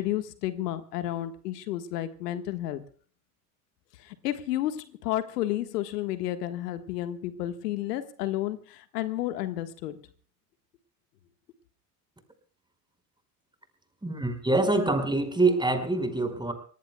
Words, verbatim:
reduce stigma around issues like mental health. If used thoughtfully, social media can help young people feel less alone and more understood. Hmm, yes, I completely agree with your point.